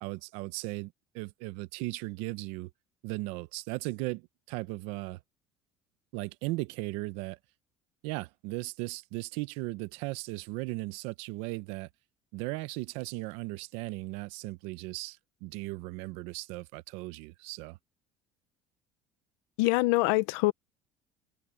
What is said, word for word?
I would s I would say if if a teacher gives you the notes, that's a good type of, uh, like, indicator that, yeah, this this this teacher the test is written in such a way that they're actually testing your understanding, not simply just, "Do you remember the stuff I told you?" So Yeah, no, I to